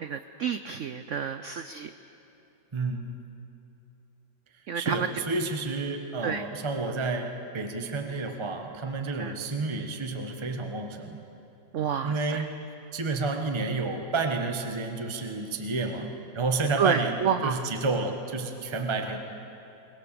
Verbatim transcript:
那个地铁的司机。因为他们是，就所以其实，对。呃，像我在北极圈内的话，他们这种嗯。心理需求是非常旺盛的。因哇塞。为基本上一年有半年的时间就是极夜嘛，然后剩下半对，年就是哇。极昼了，就是全白天。